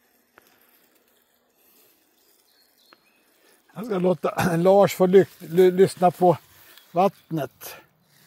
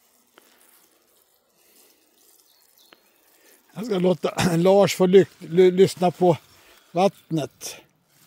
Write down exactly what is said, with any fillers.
Jag ska låta Lars få ly- ly- lyssna på vattnet.